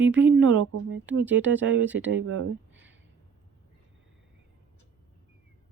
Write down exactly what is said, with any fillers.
বিভিন্ন রকমের, তুমি যেটা চাইবে সেটাই পাবে।